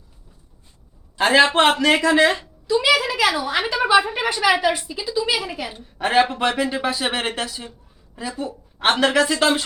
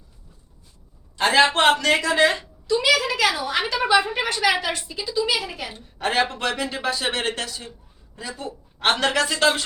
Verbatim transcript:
আরে আপু আপনি এখানে? তুমি এখানে কেন? আমি তো আমার বয়ফ্রেন্ডের বাসায় বেড়াতে আসছি, কিন্তু তুমি এখানে কেন? আরে আপু বয়ফ্রেন্ডের বাসায় বেড়াতে আসছি? আরে আপু আপনার কাছে তো আমি